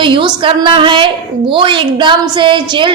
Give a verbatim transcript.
use करना है वो एकदम से चिल